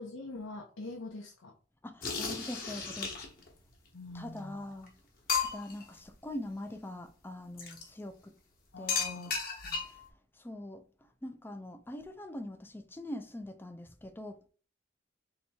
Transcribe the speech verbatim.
個人は英語ですか？あ、英語です、英語です。ただ、ただなんかすっごい訛りがあの強くって、そう、なんかあのアイルランドに私いちねん住んでたんですけど、